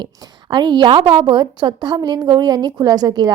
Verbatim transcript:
आणि याबाबत स्वतः मिलिंद गवळी यांनी खुलासा केला